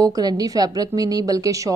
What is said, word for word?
वो रंडी फैब्रिक में नहीं बल्कि